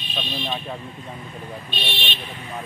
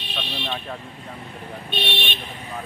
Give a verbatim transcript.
सदमे में आके आदमी की जान भी चली जाती है, बहुत ज़्यादा बीमार